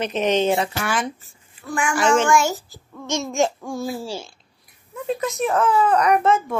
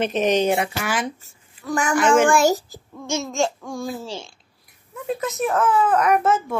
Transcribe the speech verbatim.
Okay, Rakan. Mama, I will... why did it... No, because you are a bad boy.